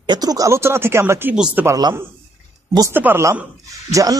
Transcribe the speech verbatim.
এতটুকু আলোচনা থেকে আমরা কি বুঝতে পারলাম? বুঝতে পারলাম যে